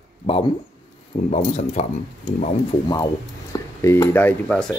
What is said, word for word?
bóng, phun bóng sản phẩm, phun bóng phủ màu. Thì đây chúng ta sẽ